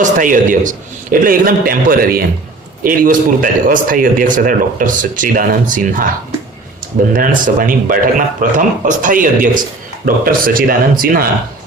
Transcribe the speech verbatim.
અસ્થાયી અધ્યક્ષ એટલે એકદમ ટેમ્પરરી એમ, એ દિવસ પૂરતા જ. અસ્થાયી અધ્યક્ષ હતા ડોક્ટર સચ્ચિદાનંદ સિન્હા. બંધારણ સભાની બેઠકના પ્રથમ અસ્થાયી અધ્યક્ષ ડોક્ટર સચ્ચિદાનંદ સિન્હા